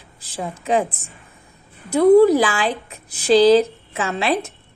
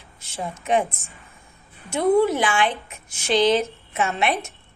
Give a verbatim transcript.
shortcuts. Do like, share, comment